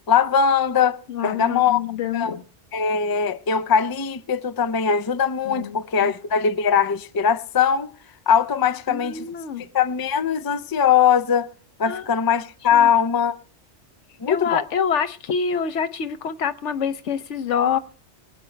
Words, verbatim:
lavanda, bergamota, Lavanda. é, eucalipto também ajuda muito, porque Hum. ajuda a liberar a respiração. Automaticamente você Hum, fica menos ansiosa, vai ah, ficando mais sim. calma. Eu, Muito a- bom. eu acho que eu já tive contato uma vez com esses óleos.